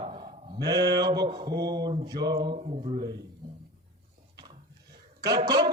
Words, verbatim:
Mer bok hon John Oblay.